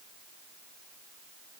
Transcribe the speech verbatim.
(no speech)